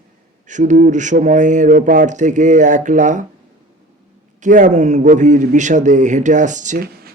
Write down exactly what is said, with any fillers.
সুদূর সময়ের ওপার থেকে একলা কে এমন গভীর বিষাদে হেঁটে আসছে।